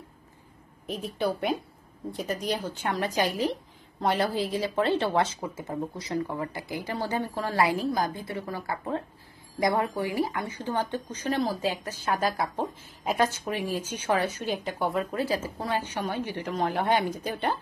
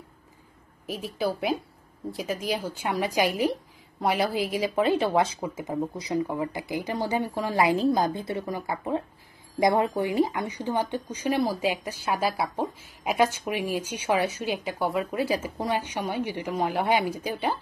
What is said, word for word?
এই দিকটা ওপেন, যেটা দিয়ে হচ্ছে আমরা চাইলেই ময়লা হয়ে গেলে পরে এটা ওয়াশ করতে পারবো কুশন কভারটাকে। এটার মধ্যে আমি কোনো লাইনিং বা ভিতরে কোনো কাপড় ব্যবহার করিনি, আমি শুধুমাত্র কুশনের মধ্যে একটা সাদা কাপড় অ্যাটাচ করে নিয়েছি সরাসরি একটা কভার করে, যাতে কোনো এক সময় যদি ওটা ময়লা হয় আমি যাতে ওটা